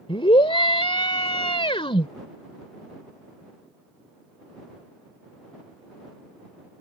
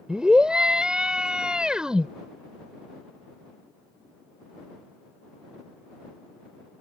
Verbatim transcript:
Wow!